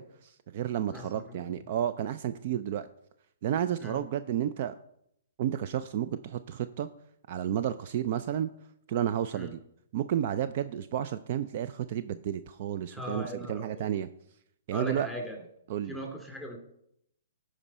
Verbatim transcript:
غير لما اتخرجت يعني اه كان احسن كتير دلوقتي. اللي انا عايز استغربه بجد ان انت انت كشخص ممكن تحط خطه على المدى القصير مثلا، تقول انا هوصل لدي، ممكن بعدها بجد اسبوع عشر ايام تلاقي الخطه دي اتبدلت خالص وتلاقي اه نفسك بتعمل حاجه تانية. يعني انا هقول لك على دلوقتي حاجه. قول في لي. موقف، في حاجه